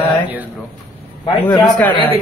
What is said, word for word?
Yes, bro. Bye.